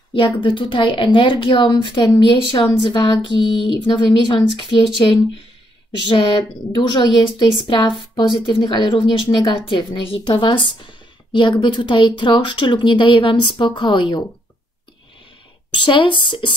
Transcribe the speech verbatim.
jakby tutaj energią w ten miesiąc wagi, w nowy miesiąc kwiecień, że dużo jest tutaj spraw pozytywnych, ale również negatywnych i to Was jakby tutaj troszczy lub nie daje Wam spokoju. Przez